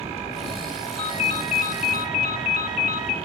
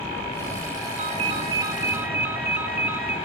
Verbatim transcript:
(no speech)